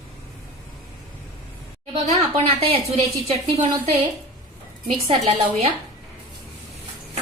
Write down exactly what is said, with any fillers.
हे बघा, आपण आता या चुऱ्याची चटणी बनवतोय. मिक्सरला लावूया.